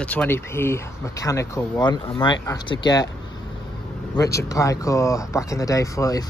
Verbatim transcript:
the twenty p mechanical one. I might have to get Richard Pike or back in the day forty